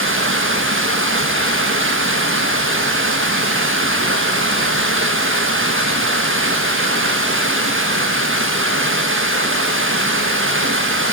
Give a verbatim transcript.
(no speech)